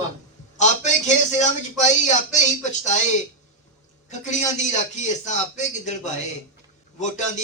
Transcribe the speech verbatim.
ਆਪੇ ਖੇਤ ਸਿਰਾਂ ਵਿੱਚ ਪਾਈ ਆਪੇ ਹੀ ਪਛਤਾਏ, ਖੱਖੜੀਆਂ ਦੀ ਰਾਖੀ ਇਸਾਂ ਆਪੇ ਗਿੱਦੜ ਬਾਏ, ਵੋਟਾਂ ਦੀ